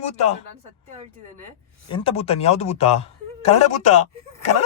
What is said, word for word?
ಭೂತ? ನಾನು ಸತ್ಯ ಹೇಳ್ತಿದ್ದೇನೆ. ಎಂತ ಭೂತ? ಯಾವ್ದು ಭೂತ? ಕನ್ನಡ ಭೂತ? ಕನ್ನಡ